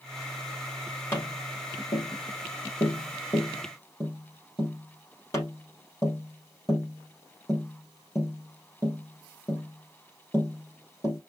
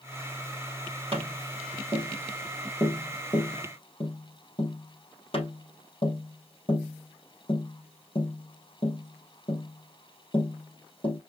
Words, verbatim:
(no speech)